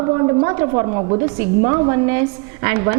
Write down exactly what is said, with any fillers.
bond ಮಾತ್ರ form ಆಗ್ಬೋದು, sigma one S and one